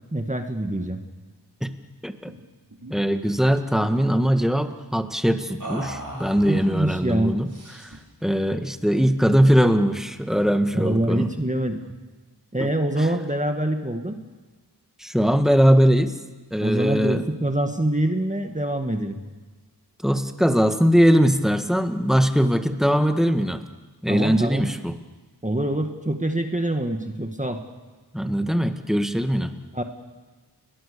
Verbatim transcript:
Nefertiti diyeceğim. Ee, güzel tahmin ama cevap Hatshepsut'muş. Ben de Çok yeni iyiymiş öğrendim ya. bunu. Ee, işte ilk kadın firavunmuş. Öğrenmiş olduk Vallahi hiç onu. bilemedim. E o zaman beraberlik oldu. Şu an berabereyiz. O zaman Ee, dostluk kazansın diyelim mi? Devam mı edelim? dostluk kazansın diyelim istersen. Başka bir vakit devam edelim yine. Tamam Eğlenceliymiş tamam. bu. Olur olur. Çok teşekkür ederim oyun için. Çok sağ ol. Ha, ne demek? Görüşelim yine. Ha,